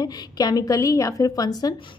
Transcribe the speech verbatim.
chemically या फिर function